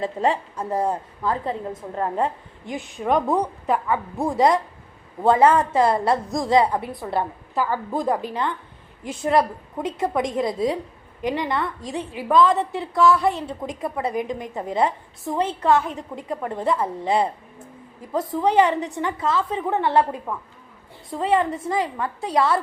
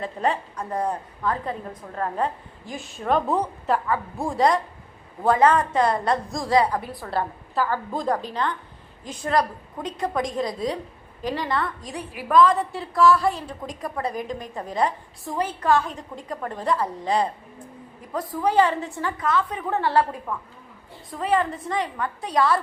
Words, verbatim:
இடத்துல அந்த மார்க்கறிஞர்கள் சொல்கிறாங்க, யுஷ்ரபு தஅப்புத வலா தலதுத அப்படின்னு சொல்கிறாங்க. தஅப்புத் அப்படின்னா யுஷ்ரப் குடிக்கப்படுகிறது, என்னன்னா இது இபாதத்திற்காக என்று குடிக்கப்பட வேண்டுமே தவிர சுவைக்காக இது குடிக்கப்படுவது அல்ல. இப்போ சுவையாக இருந்துச்சுன்னா காஃபிர் கூட நல்லா குடிப்பான், சுவையாக இருந்துச்சுன்னா மற்ற யார்